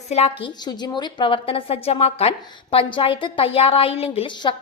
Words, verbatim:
മനസ്സിലാക്കി ശുചിമുറി പ്രവർത്തന സജ്ജമാക്കാൻ പഞ്ചായത്ത് തയ്യാറായില്ലെങ്കിൽ